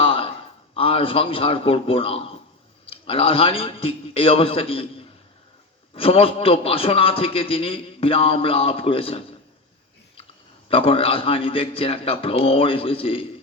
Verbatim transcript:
আর সংসার করব না। রাধারানী ঠিক এই অবস্থাটি সমস্ত বাসনা থেকে তিনি বিরাম লাভ করেছেন। তখন রাধারানী দেখছেন একটা ভ্রমর এসেছে।